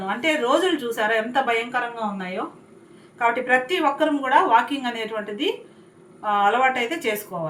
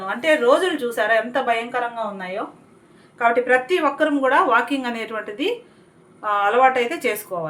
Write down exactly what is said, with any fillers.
అంటే రోజులు చూసారా ఎంత భయంకరంగా ఉన్నాయో. కాబట్టి ప్రతి ఒక్కరూ కూడా వాకింగ్ అనేటువంటిది అలవాటు అయితే చేసుకోవాలి.